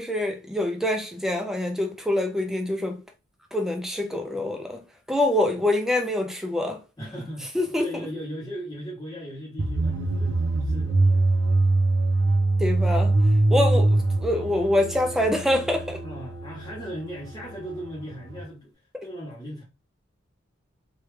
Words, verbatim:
是有一段时间好像就出来规定，就说不能吃狗肉了。不过我我应该没有吃过。有有有些有些国家有些地区它不吃狗肉。对吧？我我我我我瞎猜的。啊啊，还是人家瞎猜都这么厉害，人家是动了脑筋猜。